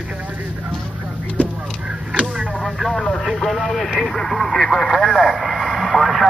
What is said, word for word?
Giulio, buongiorno, cinque nove cinque punti, questa è lei.